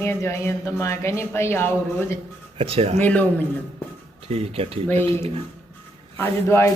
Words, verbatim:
ਜਾਈਆਂ ਤਾਂ ਮੈਂ ਕਹਿੰਦੀ ਭਾਈ ਆਓ ਰੋਜ਼ ਅੱਛਾ ਮਿਲੋ ਮੈਨੂੰ ਠੀਕ ਹੈ ਠੀਕ ਹੈ ਅੱਜ ਦਵਾਈ